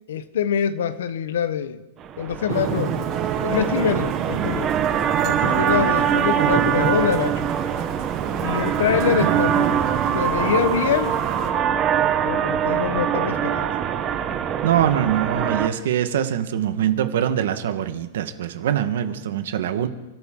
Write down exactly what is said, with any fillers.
Este mes va a salir la de en dos semanas, un mes y medio, una película de la el tráiler está se veía bien, pero tengo un montón de esperanza. No, no, no. Y es que esas en su momento fueron de las favoritas, pues. Bueno, a mí me gustó mucho la uno.